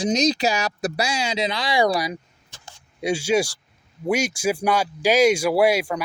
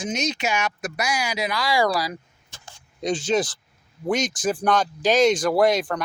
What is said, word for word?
Kneecap, the band in Ireland, is just weeks, if not days, away from